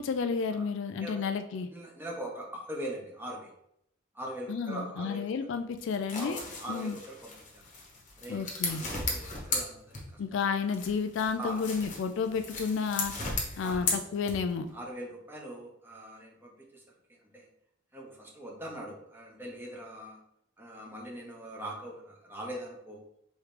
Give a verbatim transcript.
సంపాదించగలిగారు మీరు? అంటే మేము నెలకి? నె నెలకు ఒక ఆరు వేలండి. ఆరు వేలు ఆరు వేల ఆ! రూపాయలు ఆరు ఆరు వేలు వేలు ఇచ్చారు. పంపించారండి? అవును. ఆరు వేల హ్మ్. రూపాయలు పంపించారు. అరే! ఓకే. చక్కగా ఉందని ఇంకా కష్టపడి ఆయన ఆ! జీవితాంతం గూడా మీ ఫోటో పెట్టుకున్నా ఆహ్, ఆ! తక్కువేనేమో. ఆరు వేల రూపాయలు ఆహ్, నేను పంపించేసరికి అంటే ఆహ్, ఫస్ట్ వద్దన్నాడు. అంటే లేదురా ఆహ్, మళ్ళీ నేను రాక రాలేదనుకో